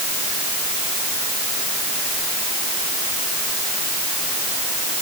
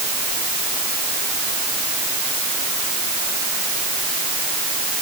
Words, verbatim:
(no speech)